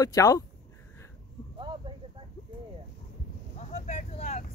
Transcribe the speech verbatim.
Tchau.